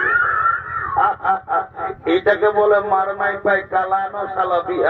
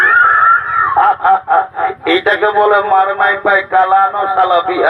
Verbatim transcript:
এটাকে বলে মার নাই পায় কালানো সালা বিহা।